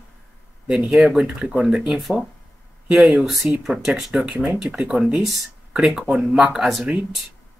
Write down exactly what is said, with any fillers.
Then here you're going to click on the info. Here you'll see protect document. You click on this, click on mark as read,